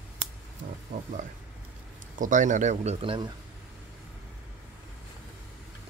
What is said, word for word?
Bóp lại. Cổ tay nào đeo cũng được anh em nhé.